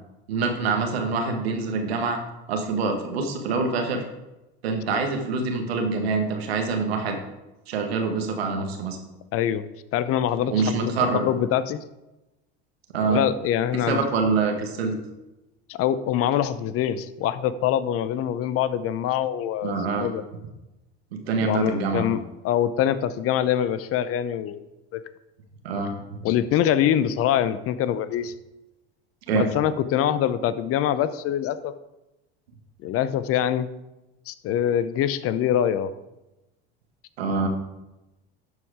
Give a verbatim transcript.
نقنع مثلا واحد بينزل الجامعة، أصل بقى- بص في الأول وفي الآخر ده أنت عايز الفلوس دي من طالب جامعي، أنت مش عايزها من واحد شغال وبيصرف على نفسه مثلا ايوه، انت عارف ان انا ما حضرتش ومش حفله التخرج متخرج. بتاعتي. ولا اه، يعني إيه احنا سبب عند... ولا كسلت؟ او هم عملوا حفلتين، واحده الطلبه ما بينهم وبين بعض اتجمعوا آه، واسمه إيه ده، آه. التانية بتاعت وعملوا جم... الجامعة. او التانيه بتاعت الجامعه اللي هي ما بيبقاش فيها اغاني و... اه. والاثنين غاليين بصراحه، يعني الاثنين كانوا غاليين. بس انا كام؟ كنت ناوي احضر بتاعت الجامعه، بس للاسف للاسف يعني آه، الجيش كان ليه راي اه اه.